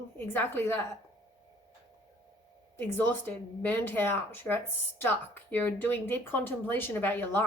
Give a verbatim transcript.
exactly that. Exhausted, burnt out, you're stuck, you're doing deep contemplation about your life.